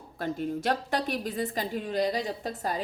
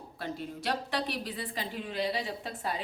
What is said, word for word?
continue, जब तक ये बिजनेस कंटिन्यू रहेगा, जब तक सारे